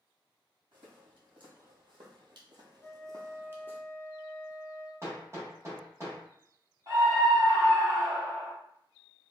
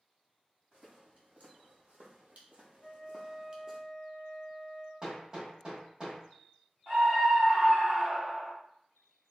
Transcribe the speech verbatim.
(no speech)